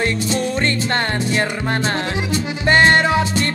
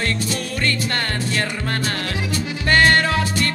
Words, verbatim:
Soy purita, mi hermana, pero a ti